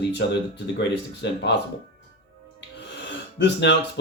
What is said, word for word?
each other to the greatest extent possible. This now explains